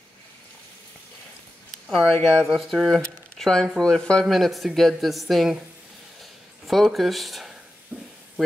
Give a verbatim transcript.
Alright guys, after trying for like five minutes to get this thing focused,